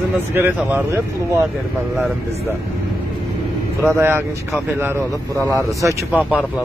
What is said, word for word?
Sigareta vardı, pulu vardı ermənilərin bizdə. Burada yəqin ki, kafeleri olub, buralarda söküb aparıblar.